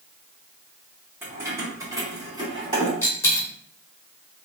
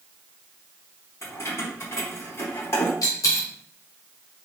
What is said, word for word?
(no speech)